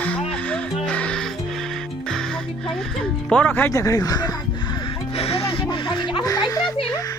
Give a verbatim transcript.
પોરો ખાઈ જા ઘડી